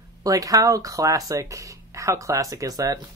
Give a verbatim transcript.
Like, how classic, how classic is that?